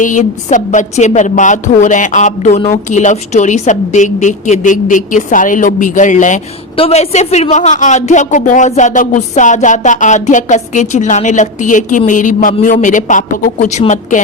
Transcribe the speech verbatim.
ये सब बच्चे बर्बाद हो रहे हैं। आप दोनों की लव स्टोरी सब देख देख के देख देख के सारे लोग बिगड़ रहे हैं। तो वैसे फिर वहां आध्या को बहुत ज्यादा गुस्सा आ जाता। आध्या कस के चिल्लाने लगती है कि मेरी मम्मी और मेरे पापा को कुछ मत कह